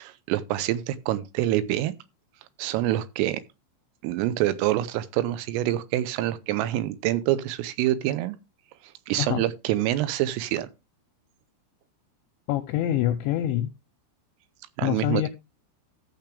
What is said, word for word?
Los pacientes con T L P son los que, dentro de todos los trastornos psiquiátricos que hay, son los que más intentos de suicidio tienen y son Ajá. los que menos se suicidan. Ok, ok. Al No mismo, sabía.